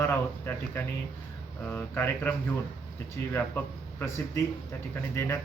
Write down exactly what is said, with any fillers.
आहोत त्या ठिकाणी कार्यक्रम घेऊन त्याची व्यापक प्रसिद्धी त्या ठिकाणी देण्यात